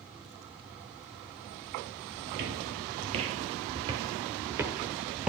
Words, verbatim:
(no speech)